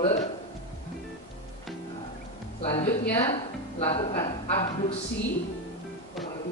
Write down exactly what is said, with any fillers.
Selanjutnya lakukan abduksi